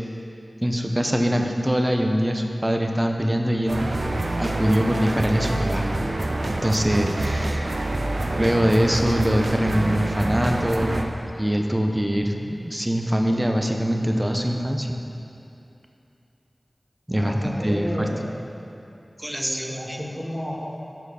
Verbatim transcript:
en su casa había una pistola y un día sus padres estaban peleando y él acudió por dispararle a su papá. Entonces, luego de eso lo dejaron en un orfanato y él tuvo que ir sin familia básicamente toda su infancia. Es bastante fuerte. Colación.